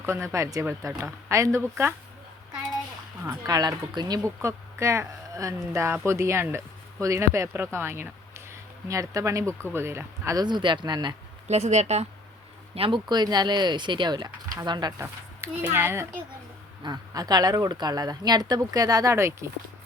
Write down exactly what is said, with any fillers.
ഒന്ന് പരിചയപ്പെടുത്താട്ടോ. അതെന്ത് ബുക്കാ? ആ കളർ ബുക്ക്. ഇനി ബുക്കൊക്കെ എന്താ പൊതിയാണ്ട് പൊതിയുടെ പേപ്പറൊക്കെ വാങ്ങണം. ഇനി അടുത്ത പണി ബുക്ക് പൊതിയില്ല. അതും സുധിയേട്ടൻ തന്നെ അല്ലേ സുധിയേട്ടാ? ഞാൻ ബുക്ക് കഴിഞ്ഞാൽ ശരിയാവില്ല, അതുകൊണ്ടാട്ടോ. അപ്പം ഞാൻ ആ ആ കളർ കൊടുക്കാനുള്ളതാ. ഇനി അടുത്ത ബുക്ക് ഏതാ? അതാടോ വയ്ക്കി.